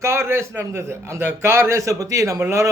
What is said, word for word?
Car race நடந்தது. அந்த car ரேஸை பற்றி நம்ம எல்லாரும்